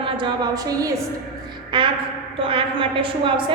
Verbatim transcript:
જવાબ આવશે યીસ્ટ. આંખ, તો આંખ માટે શું આવશે?